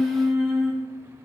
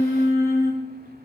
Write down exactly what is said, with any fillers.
(no speech)